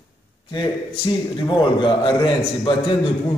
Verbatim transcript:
che si rivolga a Renzi battendo i pugni